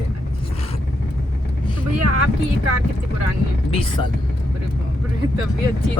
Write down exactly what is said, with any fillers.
तो भैया आपकी ये कार कितनी पुरानी है? बीस साल। तभी अच्छी